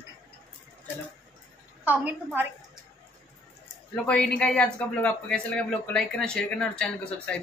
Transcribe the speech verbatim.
चलो खाऊंगी तुम्हारी। चलो कोई नहीं गाइस, आज का ब्लॉग आपको कैसा लगा, ब्लॉग को लाइक करना, शेयर करना और चैनल को सब्सक्राइब